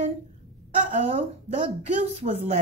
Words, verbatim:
Uh-oh, the goose was left.